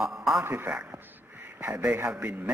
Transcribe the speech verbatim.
artifacts. They have been